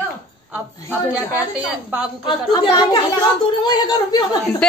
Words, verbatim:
अब अब क्या कहते हैं बाबू के